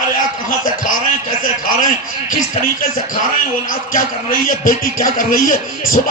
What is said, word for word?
आया, कहां से खा रहे हैं, कैसे खा रहे हैं, किस तरीके से खा रहे हैं, औलाद क्या कर रही है, बेटी क्या कर रही है। सुबह